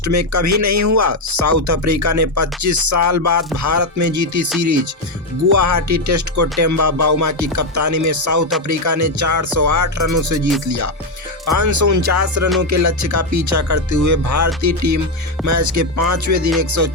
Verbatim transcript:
में कभी नहीं हुआ। साउथ अफ्रीका ने पच्चीस साल बाद भारत में जीती सीरीज। गुवाहाटी टेस्ट को टेम्बा बाउमा की कप्तानी में साउथ अफ्रीका ने चार सौ आठ रनों से जीत लिया। पाँच सौ उनचास रनों के लक्ष्य का पीछा करते हुए भारतीय टीम मैच के पांचवें दिन एक सौ